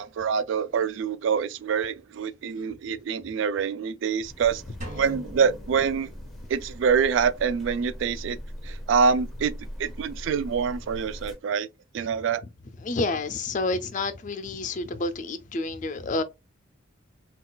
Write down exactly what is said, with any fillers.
Temporado or lugaw is very good in eating in a rainy days because when the when it's very hot and when you taste it, um, it it would feel warm for yourself, right? You know that. Yes, so it's not really suitable to eat during the uh,